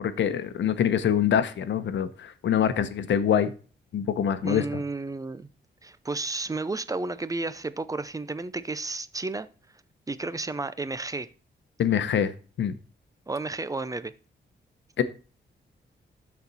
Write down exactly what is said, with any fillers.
Porque no tiene que ser un Dacia, ¿no? Pero una marca así que esté guay, un poco más modesta. Mm, pues me gusta una que vi hace poco recientemente que es china y creo que se llama M G M G. mm. o M G o M B. Eh,